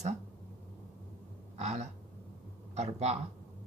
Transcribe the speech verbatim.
على أربعة